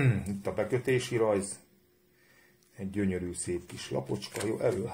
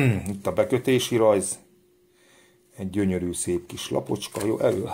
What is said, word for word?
Itt a bekötési rajz. Egy gyönyörű szép kis lapocska. Jó, elő